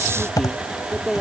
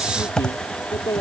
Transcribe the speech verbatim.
Ito